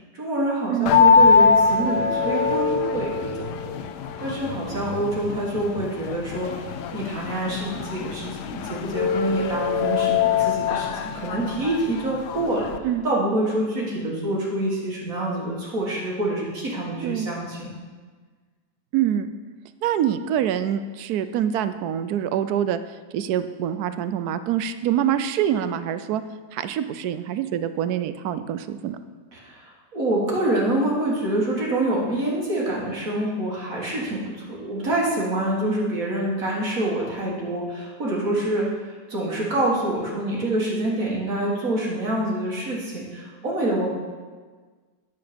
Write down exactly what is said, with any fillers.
中国人好像会对于子女的催婚会比较好，但是好像欧洲他就会觉得说，你谈恋爱是你自己的事情，结不结婚也大部分是你自己的事情，可能提一提就过了，嗯、倒不会说具体的做出一些什么样子的措施，或者是替他们去相亲。嗯，那你个人是更赞同就是欧洲的这些文化传统吗？更是就慢慢适应了吗？还是说还是不适应？还是觉得国内那一套你更舒服呢？我个人的话会觉得说，这种有边界感的生活还是挺不错的。我不太喜欢就是别人干涉我太多，或者说是总是告诉我说你这个时间点应该做什么样子的事情。欧美的文